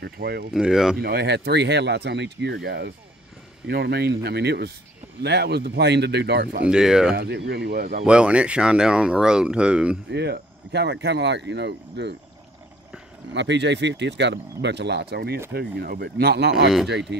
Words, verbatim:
or twelve. Yeah. You know, it had three headlights on each gear, guys. You know what I mean? I mean, it was, that was the plane to do dart flights. Yeah. Guys. It really was. I well, and it shined down on the road, too. Yeah. Kind of kind of like, you know, the my P J fifty, it's got a bunch of lights on it, too, you know, but not, not like mm. the J ten.